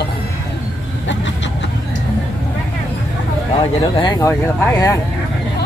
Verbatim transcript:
Rồi về được rồi ha, ngồi vậy là phá rồi ha.